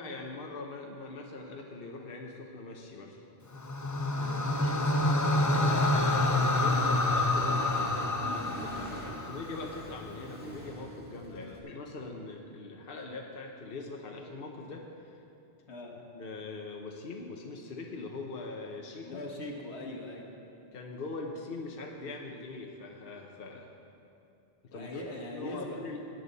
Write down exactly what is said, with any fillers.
يعني مرة ما- ما- مثلا قالت اللي يروح العين السخنة مشي مثلا ونيجي بقى تطلع من هنا ونيجي موقف جامدة يعني مثلا الحلقة اللي هي بتاعت اللي يثبت على آخر موقف ده اه. آه، وسيم وسيم السريتي اللي هو اللي شيكو هو شيكو، ايوه ايوه. كان جوه البسين مش عارف بيعمل ايه ف ف انت متخيل ان يعني هو يثبت. فضل